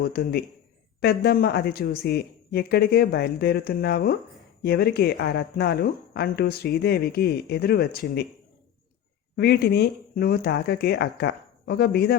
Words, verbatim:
పోతుంది. పెద్దమ్మ అది చూసి, ఎక్కడికే బయలుదేరుతున్నావు? ఎవరికే ఆ రత్నాలు అంటూ శ్రీదేవికి ఎదురు వచ్చింది. వీటిని నువ్వు తాకకే అక్క, ఒక బీద